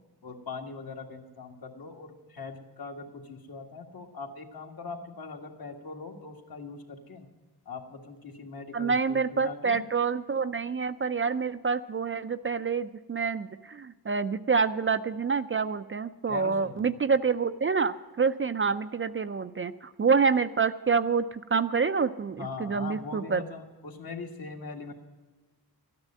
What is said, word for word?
और पानी वगैरह का इंतज़ाम कर लो, और हेल्थ का अगर कुछ इश्यू आता है तो आप एक काम करो, आपके पास अगर पेट्रोल हो तो उसका यूज़ करके आप मतलब किसी मेडिकल नहीं, स्टोर मेरे पे पास जाके। पेट्रोल तो नहीं है, पर यार मेरे पास वो है जो पहले जिसमें अ, जिससे आग जलाते थे ना, क्या बोलते हैं उसको, कैरोसिन। मिट्टी का तेल बोलते हैं ना, केरोसिन, हाँ मिट्टी का तेल बोलते हैं, वो है मेरे पास। क्या वो थ- काम करेगा उस हाँ इसके हाँ, जम्बिस वो के भी ऊपर? मतलब उसमें भी सेम एलिमेंट